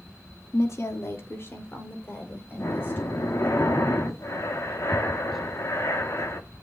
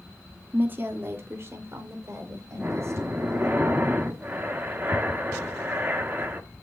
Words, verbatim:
Mitya laid Grushenka on the bed and kissed her.